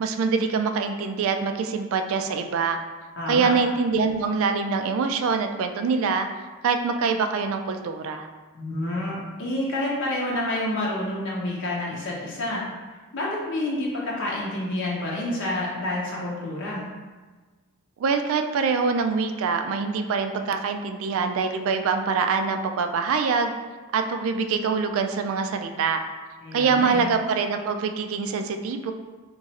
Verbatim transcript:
Mas madali kang makaintindi at makisimpatya sa iba. Kaya Tama. naintindihan mo ang lalim ng emosyon at kwento nila kahit magkaiba kayo ng kultura. Hmm, eh kahit pareho na kayong marunong ng wika ng isa't isa, bakit may hindi pagkakaintindihan pa rin sa dahil sa kultura? Well, kahit pareho ng wika, may hindi pa rin pagkakaintindihan dahil iba-iba ang paraan ng pagpapahayag at pagbibigay kahulugan sa mga salita. Kaya Kaya nga eh. mahalaga pa rin ang pagiging sensitibo